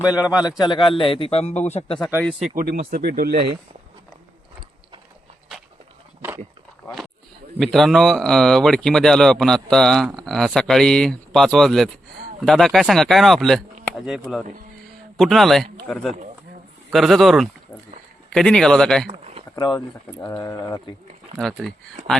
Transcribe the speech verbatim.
बैलगाडा मालक चालक आलेले आहे, ती पण बघू शकता सकाळी शेकोटी मस्त पेटवली आहे. मित्रांनो वडकीमध्ये आलो आपण आता, सकाळी पाच वाजलेत. दादा काय सांगा, काय नाव आपलं? अजय फुलावरे. कुठून आलाय? कर्जत. कर्जत वरून. कधी निघाला होता? काय अकरा वाजले सकाळी रात्री रात्री आणि